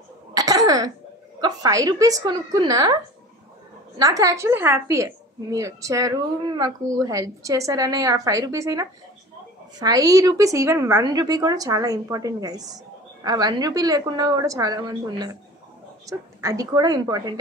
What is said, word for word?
ఒక five rupees కొనుక్కున్నా నాకు యాక్చువల్లీ హ్యాపీయే. మీరు వచ్చారు, మాకు హెల్ప్ చేశారనే ఆ ఫైవ్ రూపీస్ అయినా, five rupees even one rupee కూడా చాలా ఇంపార్టెంట్ గైస్. ఆ వన్ రూపీ లేకుండా కూడా చాలామంది ఉన్నారు. సో అది కూడా ఇంపార్టెంట్.